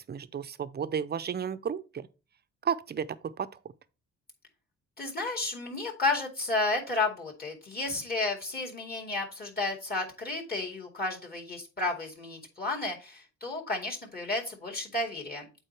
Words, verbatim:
между свободой и уважением в группе. Как тебе такой подход? Ты знаешь, мне кажется, это работает. Если все изменения обсуждаются открыто и у каждого есть право изменить планы, то, конечно, появляется больше доверия.